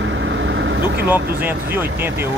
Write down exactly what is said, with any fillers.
do quilômetro duzentos e oitenta e oito